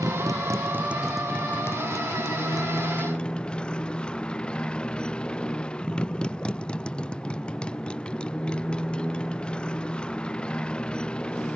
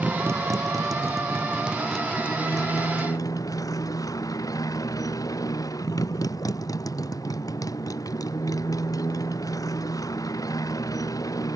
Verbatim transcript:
(no speech)